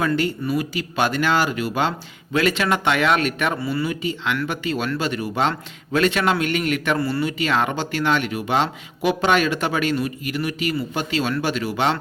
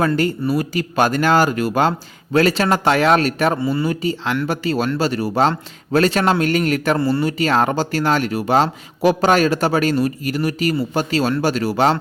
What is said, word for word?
വണ്ടി നൂറ്റി പതിനാറ് രൂപ, വെളിച്ചെണ്ണ തയ്യാർ ലിറ്റർ മുന്നൂറ്റി അൻപത്തി ഒൻപത് രൂപ, വെളിച്ചെണ്ണ മില്ലിംഗ് ലിറ്റർ മുന്നൂറ്റി അറുപത്തിനാല് രൂപ, കൊപ്ര എടുത്തപടി ഇരുന്നൂറ്റി മുപ്പത്തി ഒൻപത് രൂപ.